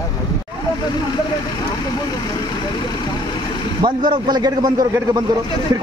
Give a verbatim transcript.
बंद करो, पहले गेट को बंद करो, गेट को बंद करो फिर